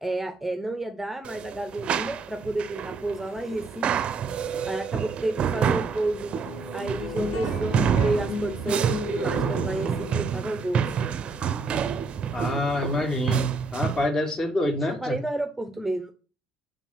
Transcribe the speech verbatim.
é, é, não ia dar mais a gasolina para poder tentar pousar lá em Recife. Aí acabou que teve que fazer um pouso aí de uma pessoa, porque as condições climáticas lá em Recife não estavam boas. Ah, imagina. Rapaz, deve ser doido, né? Eu parei no aeroporto mesmo.